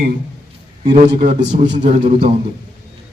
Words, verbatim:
ఈరోజు ఇక్కడ డిస్ట్రిబ్యూషన్ చేయడం జరుగుతూ ఉంది.